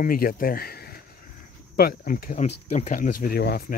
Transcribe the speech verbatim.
Let me get there. But I'm, I'm, I'm cutting this video off now.